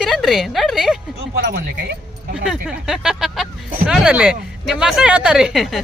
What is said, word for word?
ಬರ್ತೀರೇನ್ರಿ ನೋಡ್ರಿ ನೋಡ್ರಲ್ಲಿ ನಿಮ್ಮ ಮಕ್ಕಳು ಹೇಳ್ತಾರ್ರಿ